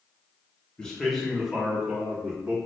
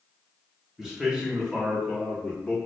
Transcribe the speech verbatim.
is facing the fire cloud with both